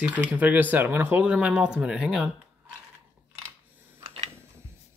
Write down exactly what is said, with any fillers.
See if we can figure this out. I'm going to hold it in my mouth a minute. Hang on.